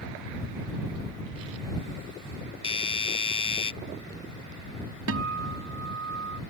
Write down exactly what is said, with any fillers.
(no speech)